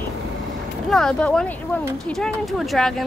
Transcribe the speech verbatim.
No, but when he, when he turned into a dragon,